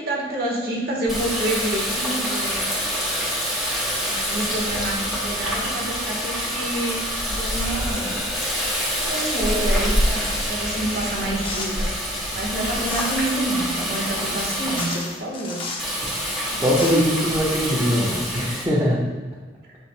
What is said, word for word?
Obrigada pelas dicas, eu vou ver direitinho os funcionários de verdade para deixar que eu te dou um olho aí para você me passar mais dúvidas. Mas não vai mudar comigo não, tá bom? Já vou paciência, por favor. Pode me